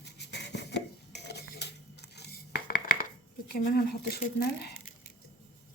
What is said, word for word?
وكمان هنحط شويه ملح